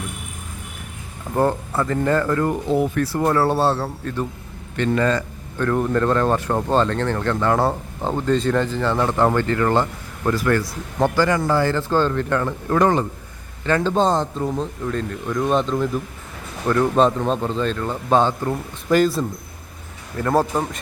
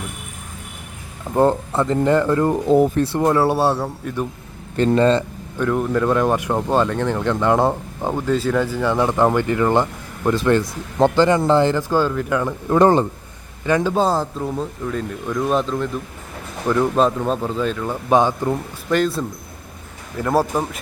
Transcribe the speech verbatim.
അപ്പോൾ അതിൻ്റെ ഒരു ഓഫീസ് പോലെയുള്ള ഭാഗം ഇതും, പിന്നെ ഒരു എന്താ പറയുക വർക്ക്ഷോപ്പോ അല്ലെങ്കിൽ നിങ്ങൾക്ക് എന്താണോ ഉദ്ദേശിക്കുന്നത് വെച്ചാൽ ഞാൻ നടത്താൻ പറ്റിയിട്ടുള്ള ഒരു സ്പേസ്. മൊത്തം രണ്ടായിരം സ്ക്വയർ ഫീറ്റാണ് ഇവിടെ ഉള്ളത്. രണ്ട് ബാത്റൂം ഇവിടെ ഉണ്ട്. ഒരു ബാത്റൂം ഇതും ഒരു ബാത്റൂം അപ്പുറത്തായിട്ടുള്ള ബാത്റൂം സ്പേസ് ഉണ്ട്. പിന്നെ മൊത്തം